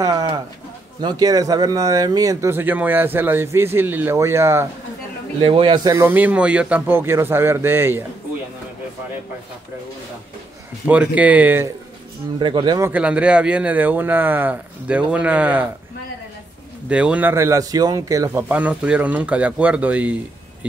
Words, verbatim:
no quiere saber nada de mí, entonces yo me voy a hacer la difícil y le voy a, le voy a hacer lo mismo y yo tampoco quiero saber de ella. Uy, ya no me preparé para estas preguntas. Porque recordemos que la Andrea viene de una, de una, de una relación que los papás no estuvieron nunca de acuerdo y